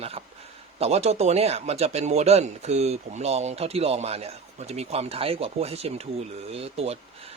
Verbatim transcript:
นะครับแต่ว่าเจ้าตัวเนี้ยมันจะเป็นโมเดิร์นคือผมลองเท่าที่ลองมาเนี่ยมันจะมีความไทท์กว่าพวก เอช เอ็ม ทู หรือตัว